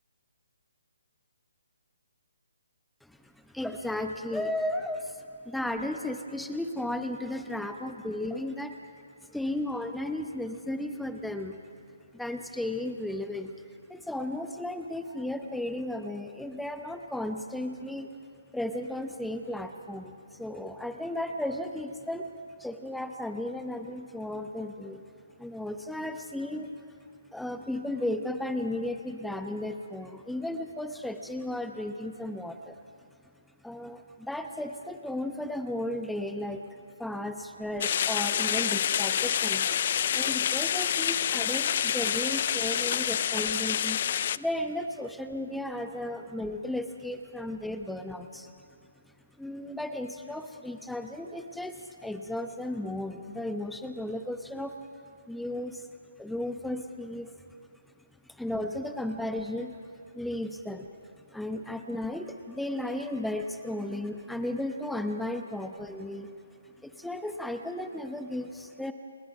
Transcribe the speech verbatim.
Exactly. S- The adults especially fall into the trap of believing that staying online is necessary for them than staying relevant. It's almost like they fear fading away if they are not constantly present on same platform. So I think that pressure keeps them checking apps again and again throughout the day. And also I have seen uh, people wake up and immediately grabbing their phone even before stretching or drinking some water. Uh, that sets the tone for the whole day, like fast, rest, or even distracted sometimes. And because of these adults juggling so many responsibilities, they end up social media as a mental escape from their burnouts. Mm, but instead of recharging, it just exhausts them more. The emotional roller coaster of news, room for space, and also the comparison leaves them. And at night, they lie in bed scrolling, unable to unwind properly. It's like a cycle that never gives them